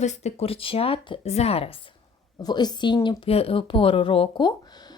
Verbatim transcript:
Вести курчат зараз, в осінню пору року,